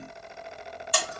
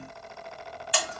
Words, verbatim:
(no speech)